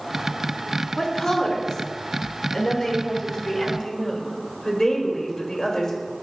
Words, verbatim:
What colors? And then they pointed to the empty moon, for they believed that the others